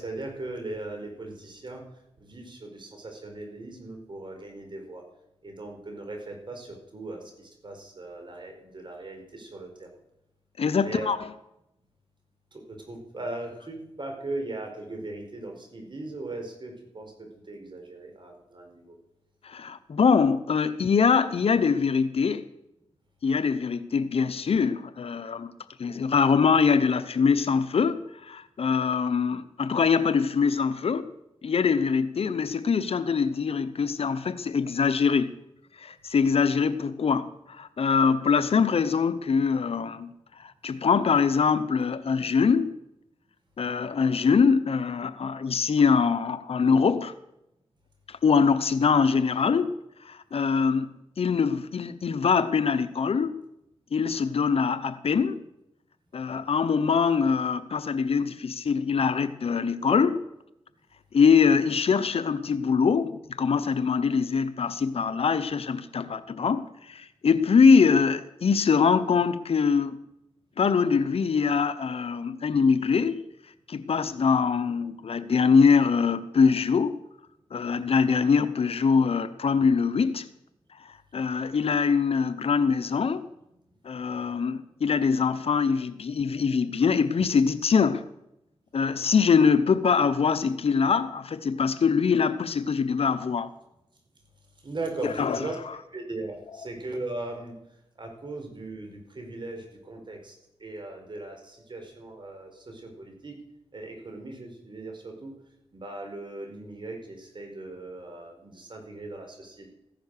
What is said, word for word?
C'est-à-dire que les, euh, les politiciens vivent sur du sensationnalisme pour euh, gagner des voix et donc ne reflètent pas surtout euh, ce qui se passe euh, la, de la réalité sur le terrain. Exactement. Tu ne trouves pas, pas qu'il y a quelques vérités dans ce qu'ils disent ou est-ce que tu penses que tout est exagéré à, à un niveau? Bon, euh, il, y a, il y a des vérités, il y a des vérités bien sûr. Euh, rarement il y a de la fumée sans feu. Euh, en tout cas, il n'y a pas de fumée sans feu. Il y a des vérités, mais ce que je suis en train de dire est que c'est en fait c'est exagéré. C'est exagéré pourquoi? euh, Pour la simple raison que euh, tu prends par exemple un jeune, euh, un jeune euh, ici en, en Europe ou en Occident en général, euh, il, ne, il, il va à peine à l'école, il se donne à, à peine. Euh, à un moment, euh, quand ça devient difficile, il arrête euh, l'école et euh, il cherche un petit boulot. Il commence à demander les aides par-ci, par-là. Il cherche un petit appartement. Et puis, euh, il se rend compte que, pas loin de lui, il y a euh, un immigré qui passe dans la dernière euh, Peugeot, euh, la dernière Peugeot euh, trois mille huit. Euh, il a une grande maison. Euh, il a des enfants, il vit, il, vit, il vit bien, et puis il se dit, tiens, euh, si je ne peux pas avoir ce qu'il a, en fait, c'est parce que lui, il a pris ce que je devais avoir. D'accord. C'est que euh, à cause du, du privilège du contexte et euh, de la situation euh, sociopolitique et économique, je veux dire surtout, bah, l'immigré qui essaie de, euh, de s'intégrer dans la société,